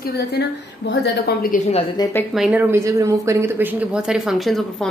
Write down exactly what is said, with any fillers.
की वजह से ना बहुत ज्यादा कॉम्प्लिकेशन आ जाते हैं। इफेक्ट माइनर और मेजर को रिमूव करेंगे तो पेशेंट के बहुत सारे फंक्शंस और परफॉर्मेंस